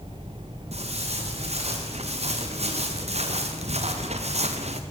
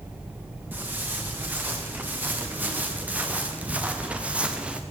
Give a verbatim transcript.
(no speech)